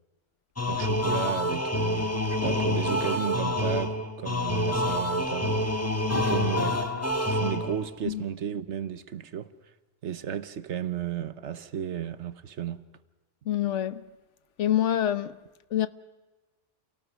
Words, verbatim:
asciugare che dopo les occasions comme ça, comme la Saint-Valentin, qui font des grosses pièces montées ou même des sculptures. Et c'est vrai que c'est quand même euh, assez euh, impressionnant. Ouais. Et moi, euh,